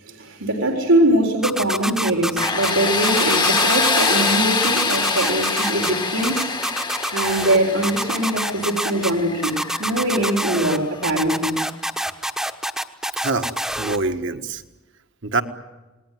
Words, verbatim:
The touched on most of the common theories, but they really emphasized the immediacy of the electricity diffuse and their understanding of physics and geometry. No aliens involved, apparently. Huh, no aliens. That